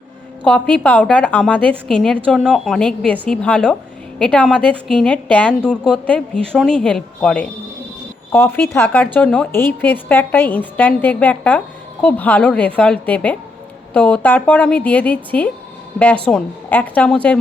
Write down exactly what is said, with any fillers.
Coffee powder আমাদের স্কিনের জন্য অনেক বেশি ভালো। এটা আমাদের স্কিনের ট্যান দূর করতে ভীষণই হেল্প করে। কফি থাকার জন্য এই ফেস প্যাকটাই ইনস্ট্যান্ট দেখবে একটা খুব ভালো রেজাল্ট দেবে। তো তারপর আমি দিয়ে দিচ্ছি বেসন এক চামচের